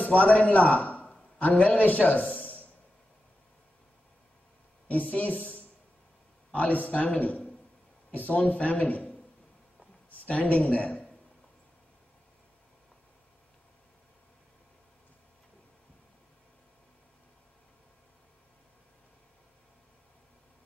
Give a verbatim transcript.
father-in-law and well-wishers. He sees all his family, his own family, standing there.